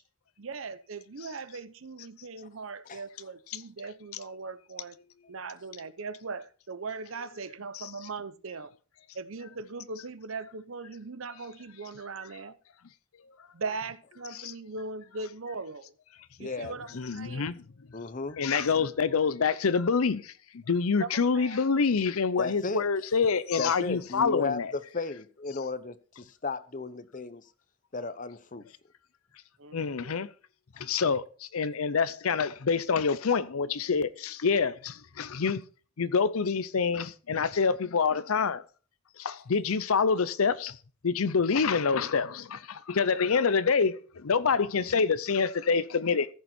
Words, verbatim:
Yes, if you have a true repentant heart, guess what? You definitely gonna work on not doing that. Guess what? The word of God said, "Come from amongst them." If you it's a group of people that's influencing you, you're not gonna keep going around there. Bad company ruins good morals. You see Yeah. what I'm saying? Mm-hmm. Mm-hmm. And that goes that goes back to the belief. Do you no, truly man. believe in what That's His it. word said, and That's are it. you following you have that? The faith in order to, to stop doing the things that are unfruitful. Mm-hmm. So, and and that's kind of based on your point and what you said. Yeah, you you go through these things, and I tell people all the time, did you follow the steps? Did you believe in those steps? Because at the end of the day, nobody can say the sins that they've committed